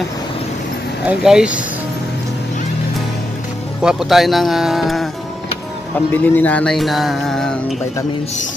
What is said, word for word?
Ayun guys, kuha po tayo ng uh, pambili ni nanay ng vitamins.